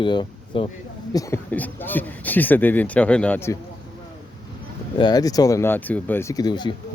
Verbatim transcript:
though, so she said they didn't tell her not to. Yeah, I just told her not to, but she could do what she